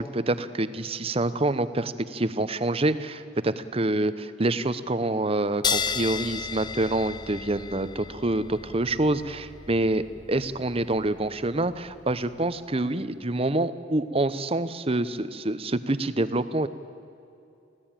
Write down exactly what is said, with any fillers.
Peut-être que d'ici cinq ans, nos perspectives vont changer. Peut-être que les choses qu'on euh, qu'on priorise maintenant deviennent d'autres d'autres choses. Mais est-ce qu'on est dans le bon chemin? Bah, je pense que oui, du moment où on sent ce, ce, ce, ce petit développement.